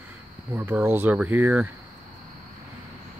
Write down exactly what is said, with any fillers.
More burls over here.